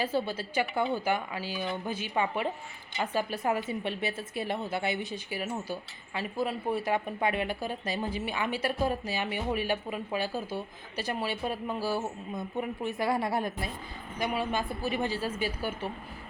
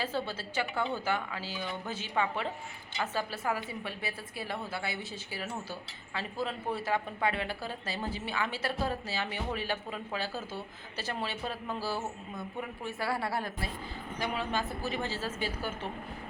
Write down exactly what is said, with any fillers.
त्यासोबतच चक्का होता आणि भजी पापड असं आपलं साधा सिंपल बेतच केला होता, काही विशेष केलं नव्हतं. आणि पुरणपोळी तर आपण पाडव्याला करत नाही, म्हणजे मी आम्ही तर करत नाही, आम्ही होळीला पुरणपोळ्या करतो, त्याच्यामुळे परत मग पुरणपोळीचा घाणा घालत नाही, त्यामुळे मी असं पुरी भाजीचाच बेत करतो.